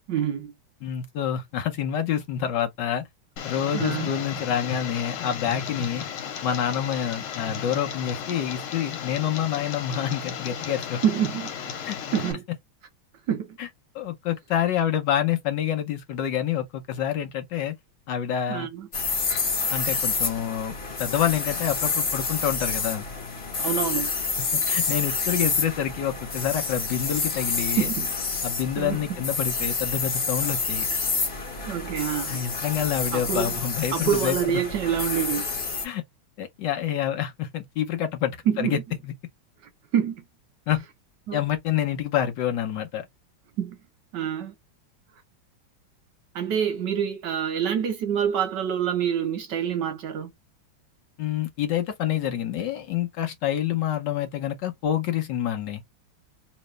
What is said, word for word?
హుహు. హ్మ్. సో, ఆ సినిమా చూసిన తర్వాత రోజు స్కూలు నుంచి రాంగాల్నే ఆ బ్యాగ్‌ని మా నాన్నమ్మ ఆహ్, డోర్ ఓపెన్ చేసి ఇసిరి "నేనున్నా నాయనమ్మ" అని గట్టి గట్టిగా అరిసేవాడిని. ఒక్కొక్కసారి ఆవిడ బానే ఫన్నీగానే తీసుకుంటది గానీ, ఒక్కొక్కసారి ఏంటంటే ఆవిడ ఆ! అంటే కొంచెం పెద్దవాళ్ళేంటంటే అప్పుడప్పుడు పడుకుంటూ ఉంటారు గదా! అవునవును. నేను విస్తురుగా ఇసిరేసరికి ఒక్కొక్కసారి అక్కడ బిందులకి తగిలి, ఆ బిందులన్నీ కింద పడిపోయి పెద్ద పెద్ద సౌండ్‌లొచ్చాయి. ఓకే. ఆ! ఆ ఎత్తంగాల్నే ఆవిడ అప్పుడు, పాపం భయపడి అప్పుడు వాళ్ళ భయపడి రియాక్షన్ ఎలా ఉండేది? ఎ యాహ్! యాహ్! చీపురు కట్ట పట్టుకొని పరిగెత్తేది. ఆ! ఎమ్మటే నేను ఇంటికి పారిపోయేవాడిననమాట. ఆ! అంటే మీరు ఆహ్, ఎలాంటి సినిమాల పాత్రల మీరు మీ స్టైల్‌ని మార్చారు? హ్మ్. ఇదైతే ఫన్నీగా జరిగింది. ఇంకా స్టైల్ మారడం అయితే గనక 'పోకిరి' సినిమా అండి.